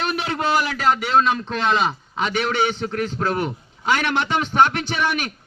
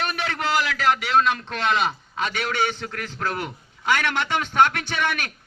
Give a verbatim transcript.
దేవుని దగ్గరికి పోవాలంటే ఆ దేవుని నమ్ముకోవాలా. ఆ దేవుడు యేసుక్రీస్తు ప్రభు. ఆయన మతం స్థాపించరాని